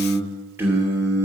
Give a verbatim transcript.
do